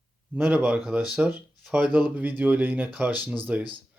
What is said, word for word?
Merhaba arkadaşlar. Faydalı bir video ile yine karşınızdayız.